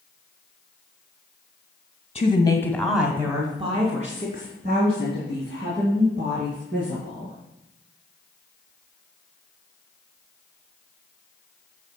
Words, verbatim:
To the naked eye, there are five or six thousand of these heavenly bodies visible.